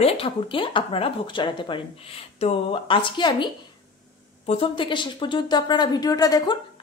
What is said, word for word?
ঠাকুরকে আপনারা ভোগ চড়াতে পারেন। তো আজকে আমি প্রথম থেকে শেষ পর্যন্ত আপনারা ভিডিওটা দেখুন।